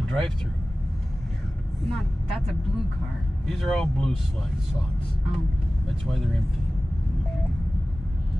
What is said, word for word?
Drive-through. Not, that's a blue car. These are all blue slides, slots. Oh. That's why they're empty.